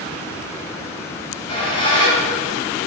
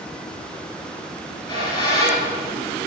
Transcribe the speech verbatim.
(no speech)